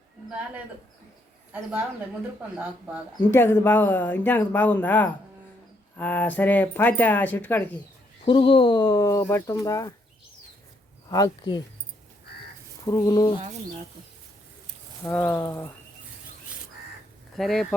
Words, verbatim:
బాగాలేదు. అది బాగుంది, ముదురుకుంది ఆకు బాగా. ఇంటి ఆకు బాగా ఇంటి ఆకు బాగుందా? సరే పాత చెట్టు కాడికి పురుగు పట్టుందా ఆకుకి? పురుగులు కరే